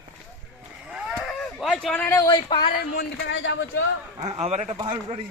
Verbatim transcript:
ওই চনারে ওই পাহাড়ের মন্দিরে যাবো চো। আমার একটা পাহাড়